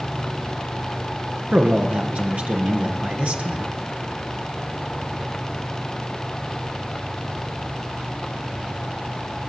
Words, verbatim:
Pretty well that was understood in England by this time.